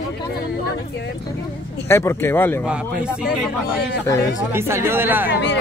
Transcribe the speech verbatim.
Es porque vale, va. Pues sí, que sí, sí. Y salió de la...